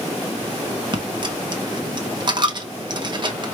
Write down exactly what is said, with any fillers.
(no speech)